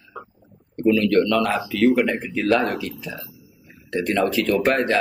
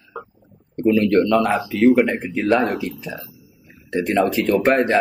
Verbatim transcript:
Iku nunjukno nabi kena gedilah ya kita. Dadi nek uji coba